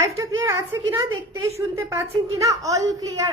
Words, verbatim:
লাইভটা ক্লিয়ার আছে কিনা, দেখতে শুনতে পাচ্ছেন কিনা? All clear